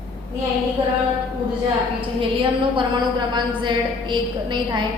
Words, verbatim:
ની આયનીકરણ ઉર્જા આપી છે હેલિયમનો પરમાણુ ક્રમાંક ઝેડ એક નહીં થાય